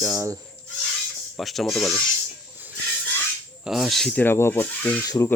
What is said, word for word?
বিকাল পাঁচটার মতো বাজে। শীতের আবহাওয়া পড়তে শুরু